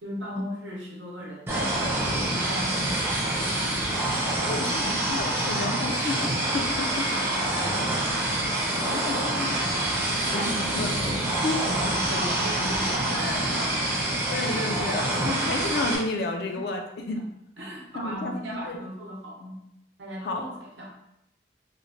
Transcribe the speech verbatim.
就是办公室十多个人，然后每个人干自己的事情，我觉得这个是是人类系统推进进程的一个条件之一。就是你做的事情，然后你可以非常的简单。对对对，我还是想跟你聊这个话题。好吧，今天晚上都做得好吗？大家都好好。彩票。